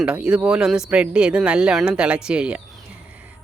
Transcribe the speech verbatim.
ഉണ്ടോ ഇതുപോലെ ഒന്ന് സ്പ്രെഡ് ചെയ്ത് നല്ലവണ്ണം തിളച്ച് കഴിയുക.